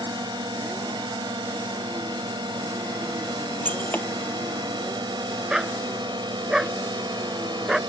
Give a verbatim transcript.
(no speech)